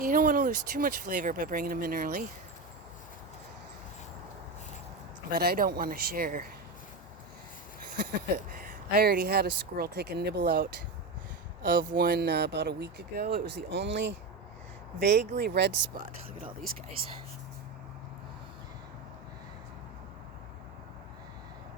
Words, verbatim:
You don't want to lose too much flavor by bringing them in early. But I don't want to share. I already had a squirrel take a nibble out of one uh, about a week ago. It was the only vaguely red spot. Look at all these guys.